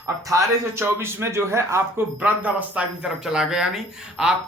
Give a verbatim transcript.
अठारह सौ चौबीस में जो है आपको वृद्ध अवस्था की तरफ चला गया, यानी आप